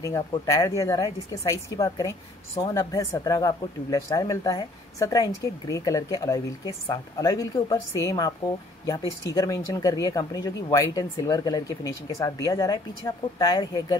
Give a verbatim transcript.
आपको टायर दिया जा रहा है, जिसके साइज की बात करें सौ नब्बे सत्रह का आपको ट्यूबलेस टायर मिलता है, सत्रह इंच के ग्रे कलर के अलॉय व्हील के साथ। अलॉय व्हील के ऊपर सेम आपको यहाँ पे स्टिकर मेंशन कर रही है कंपनी, जो कि व्हाइट एंड सिल्वर कलर की फिनिशिंग के साथ दिया जा रहा है। पीछे आपको टायर हेगर